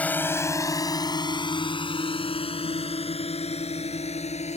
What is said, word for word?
(no speech)